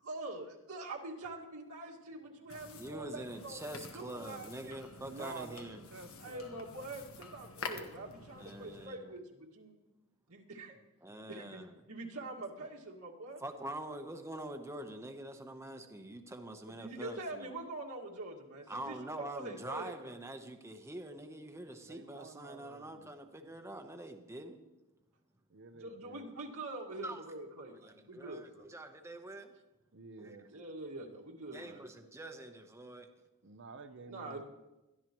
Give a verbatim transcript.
Look, look, I be trying to be nice to you, but you have. You was in a chess club, nigga. Fuck out of here. Hey, my boy, shut up, shit. I be trying to switch straight with you, but you, you, uh, you be trying my patience, my boy. Fuck wrong with what's going on with Georgia, nigga? That's what I'm asking you. You talking about some N F L? You tell me what's going on with Georgia, man. I don't know. I'm driving, as you can hear, nigga. You hear the seatbelt sign out, and I'm trying to figure it out. No, they didn't. Yeah, they so, we, we good over here. Like, we good. Good job. Did they win? Yeah. Yeah, yeah, yeah. We good. Game was adjusted, Floyd. Nah, that game. Nah.